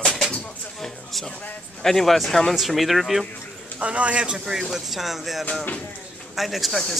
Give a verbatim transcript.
So, any last comments from either of you? Oh no, I have to agree with Tom that um, I didn't expect this.